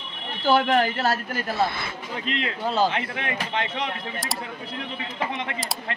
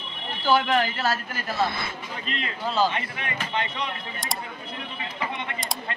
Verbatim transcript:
তো হয় ভাই এটা লাজি তেলে তেলা কি হলো আই দাদা ভাই সব কিছু কিছু কিছু যদি তখন না থাকি